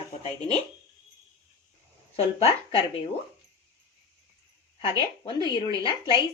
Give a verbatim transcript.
ಹಾಕೋತಾ ಇದ್ದೀನಿ. ಸ್ವಲ್ಪ ಕರಿಬೇವು, ಹಾಗೆ ಒಂದು ಈರುಳ್ಳಿನ ಸ್ಲೈಸ್